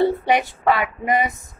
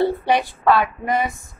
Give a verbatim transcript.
full-fledged partners